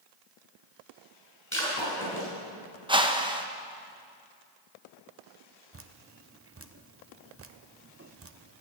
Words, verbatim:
(no speech)